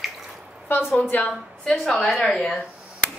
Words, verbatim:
放葱姜，先少来点盐。